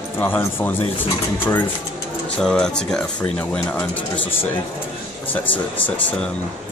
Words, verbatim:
Our home forms need to improve, so uh, to get a three nil win at home to Bristol City sets, sets um,